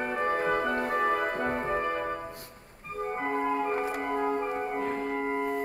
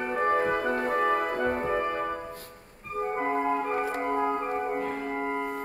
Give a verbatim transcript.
(no speech)